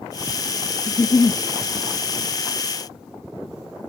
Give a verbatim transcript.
(no speech)